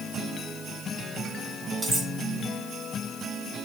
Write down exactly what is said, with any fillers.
(no speech)